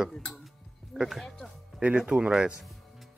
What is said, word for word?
Как? Или ту нравится?